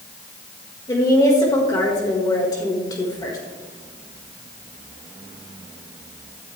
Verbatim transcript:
The municipal guardsmen were attended to first.